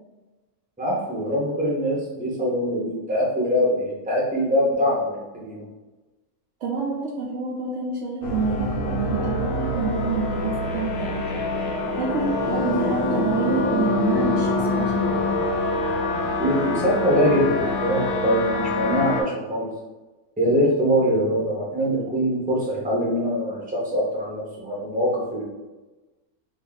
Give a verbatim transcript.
العفو، يا رب كل الناس بيصوروا ويتعافوا ويلاقوا التعافي يلاقوا الدعم اللي محتاجينه. طب أنا ما عندك كان في موضوع تاني شاغل دماغك وكنت بافكر في موضوع الانعزال ده، هل ممكن يكون في عامل قريب من إن أنا مش شخص وحِش؟ الانكسار طبيعي جدًا واحترام الطرف مش معناها فشل خالص، هي زي اختبار للإرادة وأحيانًا بتكون فرصة يتعلم منها الشخص أكتر عن نفسه أو المواقف اللي